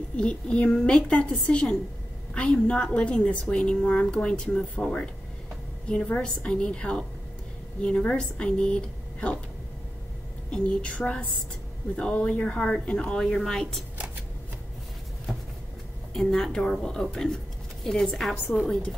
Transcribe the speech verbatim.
you, you make that decision. I am not living this way anymore. I'm going to move forward. Universe, I need help. Universe, I need help. And you trust with all your heart and all your might. And that door will open. It is absolutely divine.